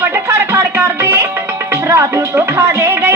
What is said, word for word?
ਵੱਡ ਖੜ ਖੜ ਕਰਦੇ ਰਾਤ ਨੂੰ ਧੋਖਾ ਦੇ ਗਏ।